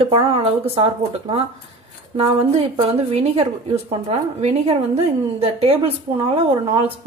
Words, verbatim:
பழம் அளவுக்கு சாறு போட்டுக்கலாம். நான் வந்து இப்போ வந்து வினிகர் யூஸ் பண்ணுறேன். வினிகர் வந்து இந்த டேபிள் ஸ்பூனால் ஒரு நாலு ஸ்பூன்